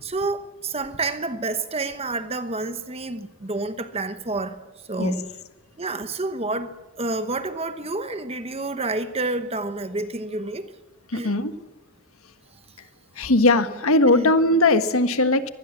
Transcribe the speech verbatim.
So sometimes the best time are the ones we don't plan for. So Yes. yeah. So what uh, what about you? And did you write uh, down everything you need? Mhm. Yeah, I wrote down the essential like